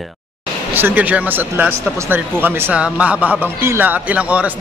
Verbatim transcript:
So yun, Shermas, at last tapos na rin po kami sa mahaba-habang pila at ilang oras